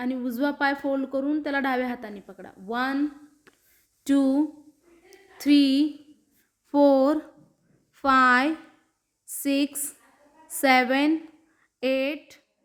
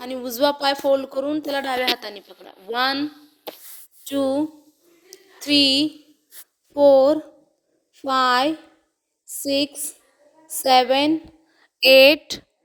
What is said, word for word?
आणि उजवा पाय फोल्ड करून त्याला डाव्या हाताने पकडा. One two three four five six सेवन एट